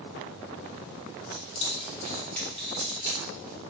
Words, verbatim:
(no speech)